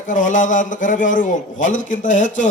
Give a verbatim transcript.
ಹೊಲ ಅದ ಅಂತ ಖರೆ ಅವ್ರಿಗೆ ಹೊಲದಕ್ಕಿಂತ ಹೆಚ್ಚು